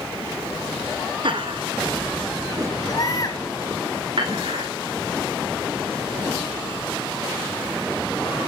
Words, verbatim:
(no speech)